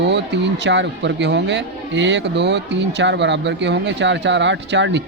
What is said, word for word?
दो तीन चार ऊपर के होंगे, एक दो तीन चार बराबर के होंगे, चार चार आठ, चार निचे